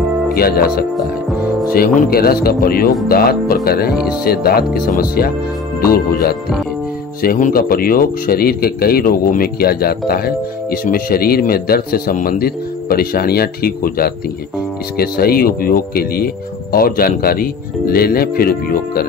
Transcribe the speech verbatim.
किया जा सकता है। सेहून के रस का प्रयोग दांत पर करें, इससे दांत की समस्या दूर हो जाती है। सेहून का प्रयोग शरीर के कई रोगों में किया जाता है। इसमें शरीर में दर्द से संबंधित परेशानियां ठीक हो जाती हैं। इसके सही उपयोग के लिए और जानकारी ले लें, फिर उपयोग करें।